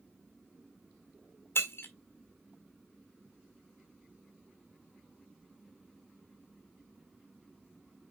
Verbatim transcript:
(no speech)